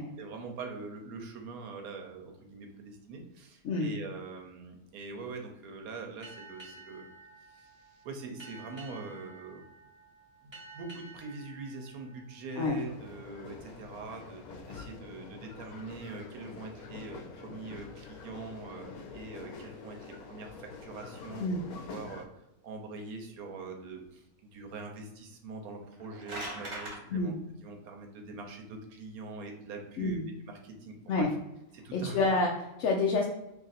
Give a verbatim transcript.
C'est vraiment pas le le le chemin, heu, là, heu, entre guillemets «prédestiné» et Mmh. hem et ouais, ouais, donc heu, là là, c'est le c'est le ouais, c'est c'est vraiment, heu, beaucoup de prévisualisation de budget, Ouais. de et cetera, de de d'essayer de de déterminer, heu, quels vont être les, heu, premiers, heu, clients, heu et heu, quelles vont être les premières facturations pour Mmh. pouvoir, heu, embrayer sur, heu, de du réinvestissement dans le projet, du matériel supplémentaire Mmh. qui vont permettre de démarcher d'autres clients et de la pub et Mmh. du marketing. Enfin bref, Ouais c'est tout et tu un as tu as déjà